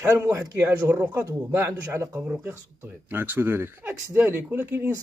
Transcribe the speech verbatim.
شحال من واحد كيعالجه الرقاد هو ما عندوش علاقه بالرقيه خصو الطبيب. عكس ذلك عكس ذلك ولكن الانسان